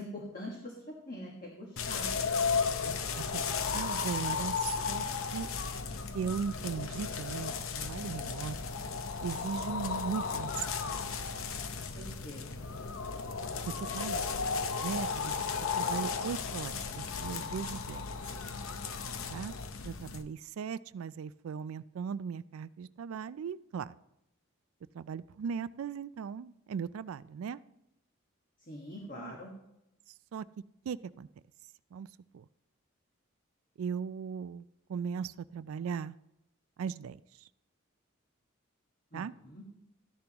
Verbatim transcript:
importante você já tem, né, que é gostar. Agora, só que eu entendi também que o trabalho remoto exige muito mais. Pois é. Porque tá lá, né? Eu trabalho oito horas por dia, vezes dez, tá? Eu trabalhei sete, mas aí foi aumentando minha carga de trabalho e, claro, eu trabalho por metas, então é meu trabalho, né? Sim, claro. Só que o que que acontece? Vamos supor, eu começo a trabalhar às dez, tá? Uhum.